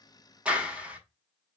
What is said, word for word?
(no speech)